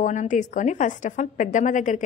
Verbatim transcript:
బోనం తీసుకొని first of all పెద్దమ్మ దగ్గరికి